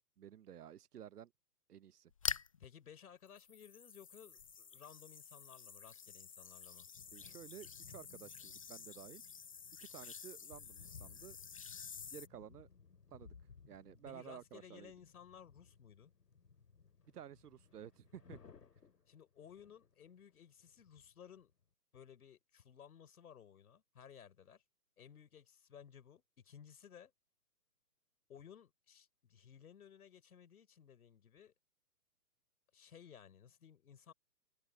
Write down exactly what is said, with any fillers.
Benim de ya eskilerden en iyisi. Peki beş arkadaş mı girdiniz yoksa random insanlarla mı? Rastgele insanlarla mı? E şöyle üç arkadaş girdik ben de dahil. iki tanesi random insandı. Geri kalanı tanıdık. Yani Peki beraber rastgele gelen arkadaşlarla. insanlar Rus muydu? Bir tanesi Rus'tu evet. Şimdi o oyunun en büyük eksisi Rusların böyle bir çullanması var o oyuna. Her yerdeler. En büyük eksisi bence bu. İkincisi de oyun hilenin önüne geçemediği için dediğin gibi şey yani nasıl diyeyim insan